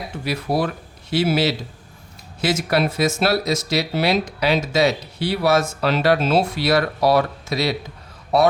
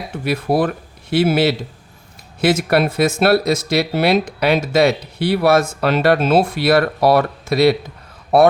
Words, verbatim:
before he made his confessional statement and that he was under no fear or threat or